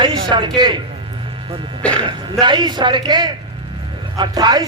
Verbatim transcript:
नई सड़कें नई सड़कें अट्ठाईस